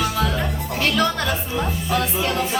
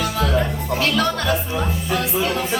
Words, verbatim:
Bir ile on arası mı? Arası